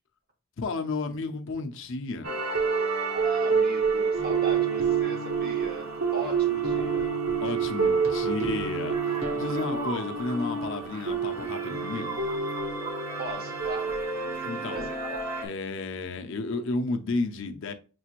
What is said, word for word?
Fala, meu amigo, bom dia. Ah, amigo, saudade de você, sabia? Ótimo dia. Ótimo dia. Diz uma coisa, podemos dar uma palavrinha, um papo rápido comigo? Posso, claro. Então, é, eu, eu, eu mudei de ideia.